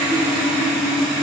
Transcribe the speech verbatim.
(no speech)